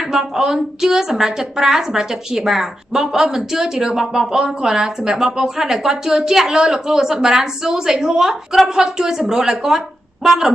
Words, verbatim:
bong ôn chưa sầm ra chật pra sầm ra chật chia bà bong ôn mình chưa chỉ được bong bong ôn còn là sầm bong ôn khác để con chưa che lơ là cô sập bà đan su dành hoa có hot chui sầm rồi là con bong